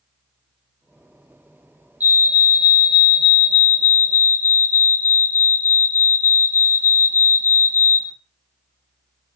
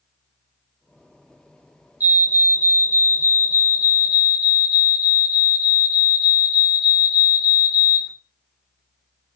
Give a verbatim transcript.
(no speech)